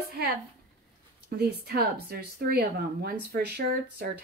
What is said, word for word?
have these tubs. There's three of them. One's for shirts or